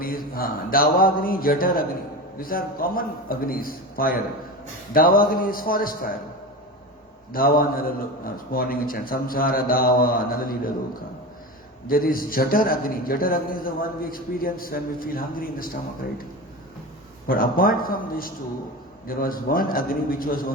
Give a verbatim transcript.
हाँ, Davaagni, Jatar Agni. These are common Agnis, fire. Davaagni is forest fire. Dava Nalalu, morning chant. Samsara Dava Nalalila Loka. There is Jatar Agni. Jatar Agni is the one we experience when we feel hungry in the stomach, right? But apart from these two, there was one Agni which was